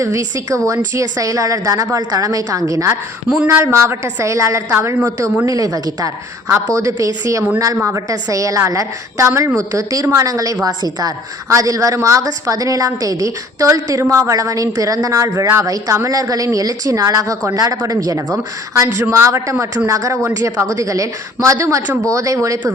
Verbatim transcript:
விசிக ஒன்றிய செயலாளர் தனபால் தலைமை தாங்கினார். முன்னாள் மாவட்ட செயலாளர் தமிழ்முத்து முன்னிலை வகித்தார். அப்போது பேசிய முன்னாள் மாவட்ட செயலாளர் தமிழ்முத்து தீர்மானங்களை வாசித்தார். அதில் வரும் ஆகஸ்ட் பதினேழாம் தேதி தொல் திருமாவளவனின் பிறந்தநாள் விழாவை தமிழர்களின் எழுச்சி நாளாக கொண்டாடப்படும் எனவும் அன்று மாவட்ட மற்றும் நகர ஒன்றிய பகுதிகளில் மது மற்றும் போதை ஒழிப்பு